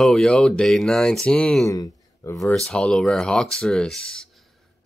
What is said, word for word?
Oh yo, day nineteen versus Holo Rare Haxorus.